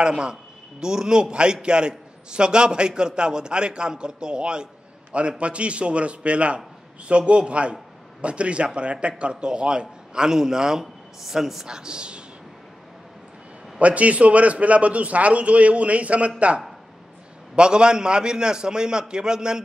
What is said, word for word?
માં દૂરનો ભાઈ ક્યારેક સગા ભાઈ કરતાં વધારે કામ કરતો હોય અને પચીસો વર્ષ પહેલાં સગો ભાઈ ભત્રીજા પર એટેક કરતો હોય, આનું નામ સંસાર. પચીસો વર્ષ પહેલાં બધું સારું જ હોય એવું નહીં સમજતા. ભગવાન મહાવીરના સમયમાં કેવળ જ્ઞાન